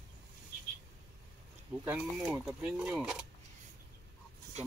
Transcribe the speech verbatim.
Bukan mu, tapi nyu.